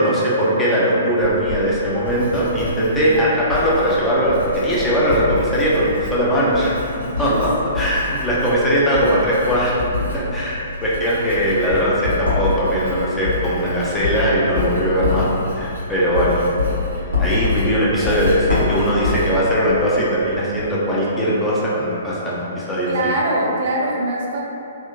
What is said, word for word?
No sé por qué la locura mía de ese momento, intenté atraparlo para llevarlo, quería llevarlo a la comisaría con una sola mano. La comisaría estaba como a tres cuadras. Cuestión que el ladrón se escapó corriendo, no sé, como una gacela y no lo volvió a ver más. Pero bueno, ahí vivió un episodio de decir que uno dice que va a hacer una cosa y termina haciendo cualquier cosa cuando pasa un episodio así. Claro, claro.